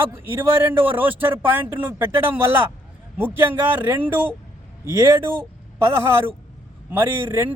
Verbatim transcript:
ఇరవై రెండవ రోస్టర్ పాయింట్ను పెట్టడం వల్ల ముఖ్యంగా రెండు ఏడు పదహారు మరి రెండు